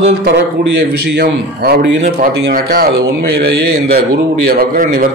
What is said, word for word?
தரக்கூடிய விஷயம் அப்படின்னு பார்த்தீங்கன்னாக்கா அது உண்மையிலேயே இந்த குருவுடைய வக்ர நிவர்த்தி